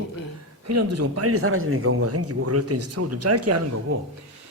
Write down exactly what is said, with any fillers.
회전도 좀 빨리 사라지는 경우가 생기고 그럴 때 스트로크를 좀 짧게 하는 거고